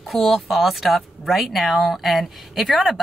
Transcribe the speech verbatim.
cool fall stuff right now. And if you're on a